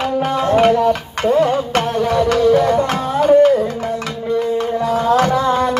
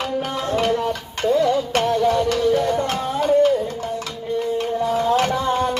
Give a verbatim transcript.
தோம் தகரிய பாரு நம்பி